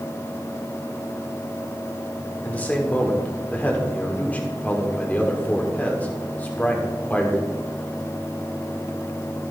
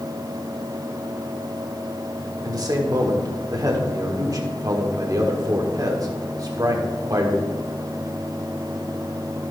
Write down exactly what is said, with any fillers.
At the same moment, the head of the Arbucci, followed by the other four heads, sprang and fired.